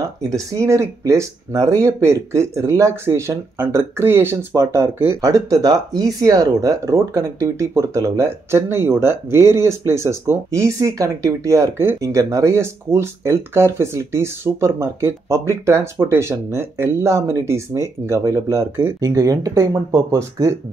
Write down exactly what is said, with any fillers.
இந்த சீனரிக் பிளேஸ் நிறைய பேருக்கு ரிலாக்ஸேஷன் அண்ட் ரெக்ரியேஷன் ஸ்பாட்டா இருக்கு. அடுத்ததா ஈசிஆரோட ரோட் கனெக்டிவிட்டி பொறுத்தளவுல சென்னையோட வேரியஸ் பிளேசஸ்க்கும் ஈஸி கனெக்டிவிட்டியா இருக்கு. இங்க நிறைய schools, health care facilities, super market, public transportation எல்லா அமெனிட்டிஸுமே இங்க அவைலபிளா இருக்கு. இங்க என்டர்டைன்மெண்ட் பர்பஸ்க்கு